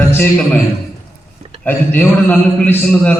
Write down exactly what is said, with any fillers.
ప్రత్యేకమైనది. అయితే దేవుడు నన్ను పిలిచిన